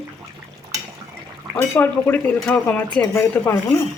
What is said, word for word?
অল্প অল্প করে তেল খাওয়া কমাচ্ছি, একবারে তো পারবো না।